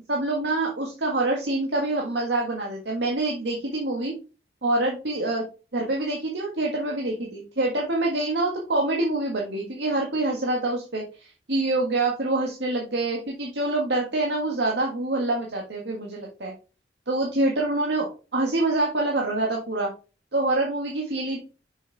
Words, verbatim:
सब लोग ना उसका हॉरर सीन का भी मजाक बना देते हैं। मैंने एक देखी थी मूवी, हॉरर भी अ, घर पे भी देखी थी और थिएटर में भी देखी थी। थिएटर पे मैं गई ना तो कॉमेडी मूवी बन गई, क्योंकि हर कोई हंस रहा था उस पे कि ये हो गया, फिर वो हंसने लग गए, क्योंकि जो लोग डरते हैं ना वो ज्यादा हू हल्ला मचाते हैं फिर मुझे लगता है। तो वो थिएटर उन्होंने हंसी मजाक वाला कर रखा था पूरा, तो हॉरर मूवी की फील ही